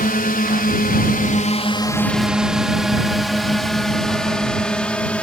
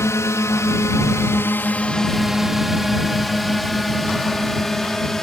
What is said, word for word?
(no speech)